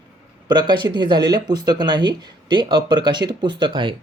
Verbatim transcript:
प्रकाशित हे झालेलं पुस्तक नाही, ते अप्रकाशित पुस्तक आहे.